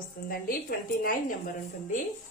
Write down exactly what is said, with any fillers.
వస్తుందండి. Twenty nine number ఉంటుంది.